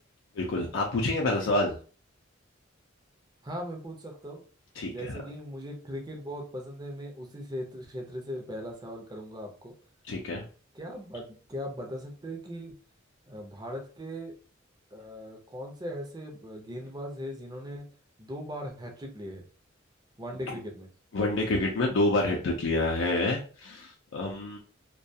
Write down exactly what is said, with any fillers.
बिल्कुल, आप पूछेंगे पहला सवाल? हाँ, मैं पूछ सकता हूँ। ठीक है, जैसे कि मुझे क्रिकेट बहुत पसंद है, मैं उसी क्षेत्र क्षेत्र से पहला सवाल करूंगा आपको। ठीक है। क्या आप बत, क्या आप बता सकते हैं कि अ, भारत के अ, कौन से ऐसे गेंदबाज हैं जिन्होंने दो बार हैट्रिक लिए है वनडे क्रिकेट में? वनडे क्रिकेट में दो बार हैट्रिक लिया है? अम,